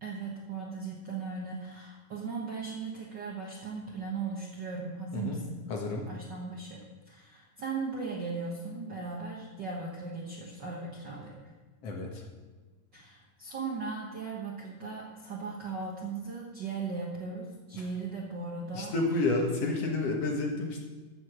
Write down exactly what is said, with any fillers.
Evet, bu arada cidden öyle. O zaman ben şimdi tekrar baştan planı oluşturuyorum. Hı Hazır hı. mısın? Hazırım. Baştan başlıyorum. Sen buraya geliyorsun. Beraber Diyarbakır'a geçiyoruz araba kiralayıp. Evet. Sonra Diyarbakır'da sabah kahvaltımızı ciğerle yapıyoruz. Ciğeri de bu arada İşte bu ya. Seni kendime benzettim işte.